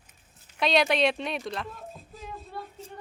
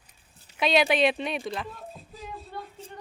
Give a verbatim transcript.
काही आता येत नाही तुला.